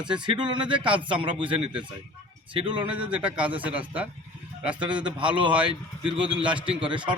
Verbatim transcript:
আচ্ছা, শিডিউল অনুযায়ী কাজ আমরা বুঝে নিতে চাই। শিডিউল অনুযায়ী যেটা কাজ আছে রাস্তা রাস্তাটা যাতে ভালো হয়, দীর্ঘদিন লাস্টিং করে।